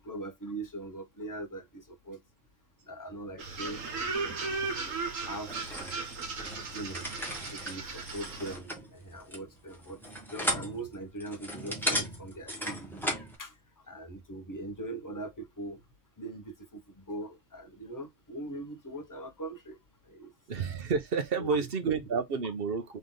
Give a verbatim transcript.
club affiliations or players that they support that are not like them have to, you know, maybe support them and watch them. But just like most Nigerians will just watch it from their T V and to be enjoying other people playing beautiful football and you know, we won't be able to watch our country. It's, But it's still going to happen in Morocco.